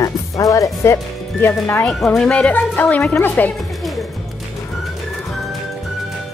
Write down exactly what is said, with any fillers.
I let it sit the other night when we made it. Ellie, you're making a mess, babe.